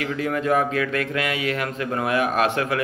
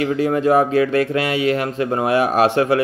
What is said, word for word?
video में जो आप गेट देख रहे हैं ये हमसे बनवाया आसिफ